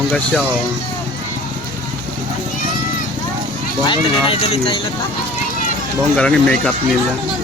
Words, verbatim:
Bongga siya, oh. Bongga mga. Bongga lang yung makeup nila.